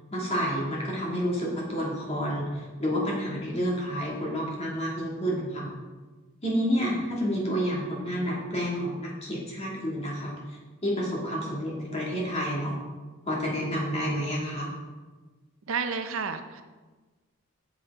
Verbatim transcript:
มาใส่ มันก็ทำให้รู้สึกว่าตัวละคร หรือว่าปัญหาในเรื่องคล้ายคนรอบข้างมากยิ่งขึ้นค่ะ ทีนี้เนี่ย ถ้าจะมีตัวอย่างผลงานดัดแปลงของนักเขียนชาติอื่นน่ะค่ะ ที่ประสบความสำเร็จในประเทศไทยอะเนาะ พอจะแนะนำได้ไหมอะคะ? ได้เลยค่ะ